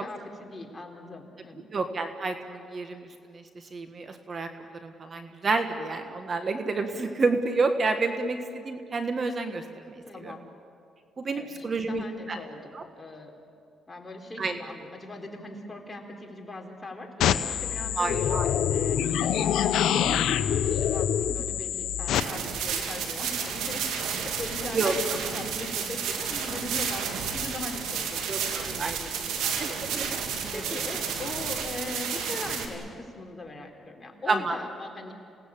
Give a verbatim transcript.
Kötü değil, anladım. Tabii, yok yani taytımı giyerim, üstüne işte şeyimi, spor ayakkabılarım falan güzeldir yani onlarla giderim sıkıntı yok. Yani benim demek istediğim kendime özen göstermeyi seviyorum. Tamam. Bu benim Evet, şimdi psikolojimi daha net oldu. yükseltiyor. Eee, ben böyle şey Aynen sandım, öyle. acaba dedim, hani, spor kıyafetiyle gibi bazı insanlar var ki böyle işte biraz Hayır, böyle, hayır. eee, spor kıyafeti giysin, tıraşı bazlayayım, böyle belli saatler böyle her zaman Yok, yok. Sizi daha net oldu. Yok, yok, aynen Peki, bu, eee, bu kararını kısmını da merak ediyorum. Yani Tamam. orada, hani